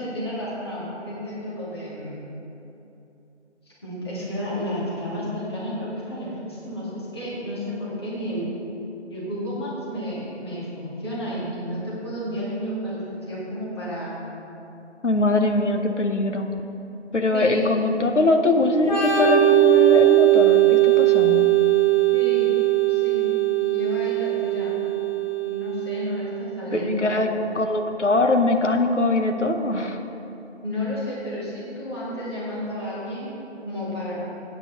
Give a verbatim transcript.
tienes razón, ahora que entiendo lo de... mm, Es que la, la ciudad más cercana creo que está lejísimos. Es que no sé por qué ni el, el Google Maps me, me funciona y, y no te puedo enviar mi localización como para... Ay, madre mía, qué peligro. Pero el Sí, conductor del autobús es el que está arreglando el, el motor, ¿qué está pasando? sí, sí. Y lleva ahí la tira. Y no sé, no le está Pero ¿y qué saliendo. conductor, mecánico y de todo? No lo sé, pero si tú antes llamaste a alguien como para